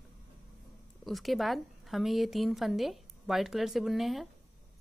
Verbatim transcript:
उसके बाद हमें ये तीन फंदे वाइट कलर से बुनने हैं।